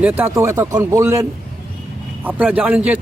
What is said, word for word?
নেতা তো এতক্ষণ বললেন, আপনারা জানেন যে